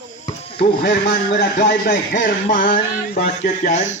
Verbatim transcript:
To Herman with a drive by Herman. Basket yan.